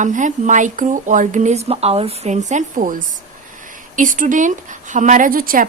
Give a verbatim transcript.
नाम है micro organism our friends and false. Student, हमारा जो चैप्टर